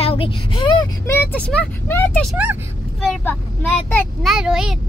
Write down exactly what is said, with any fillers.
हो गई, मेरा चश्मा मेरा चश्मा। फिर मैं तो इतना रोई